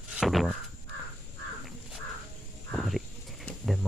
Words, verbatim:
keluar hari dan